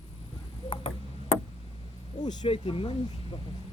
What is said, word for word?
Oh, celui-là était magnifique par contre.